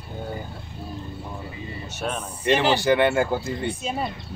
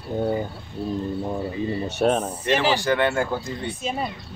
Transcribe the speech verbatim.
Eh, ini mau ini mau sana. Ini mau sana Eko T V. C N N.